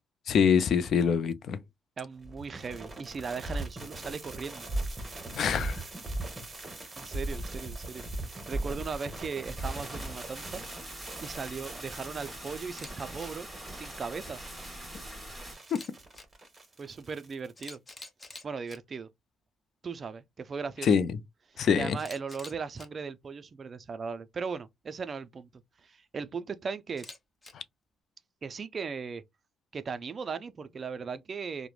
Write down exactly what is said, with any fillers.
Sí, sí, sí, lo he visto. Es muy heavy. Y si la deja en el suelo, sale corriendo. En serio, en serio, en serio. Recuerdo una vez que estábamos haciendo una tonta y salió, dejaron al pollo y se escapó, bro, sin cabeza. Fue súper divertido. Bueno, divertido. Tú sabes, que fue gracioso. Sí, sí. Y además el olor de la sangre del pollo es súper desagradable. Pero bueno, ese no es el punto. El punto está en que, que sí que, que te animo, Dani, porque la verdad que